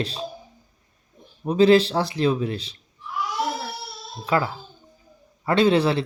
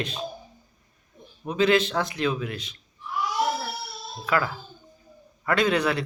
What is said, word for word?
उभी रेष असली उभी रेष काढा आडवी रेष झाली